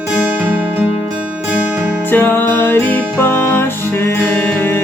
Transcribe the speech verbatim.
চারিপাশে